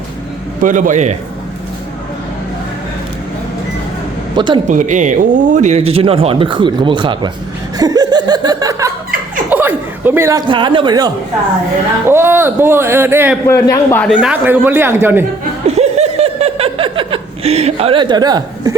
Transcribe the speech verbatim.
เปิดแล้วบ่เอเพราะท่านเปิดเอโอ้เดี๋ยวจะชวนนอนหอนเป็นคืนของมึงคักล่ะโอ้ยมันมีหลักฐานนะบ่เนาะโอ้ยพวกเออเอเปิดยังบาดในนักเลยก็มาเลี้ยงเจ้านี่เอาเด้อเจ้าเด้อ